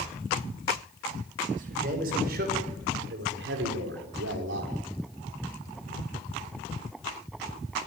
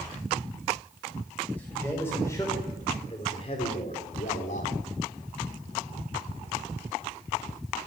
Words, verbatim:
Stainless in the sugar, because it's a heavy liquid, we have a lot.